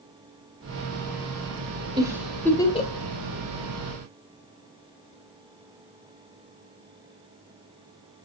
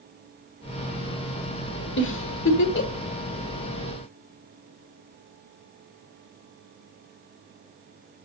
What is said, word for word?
(no speech)